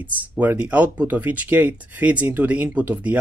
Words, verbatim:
where the output of each gate feeds into the input of the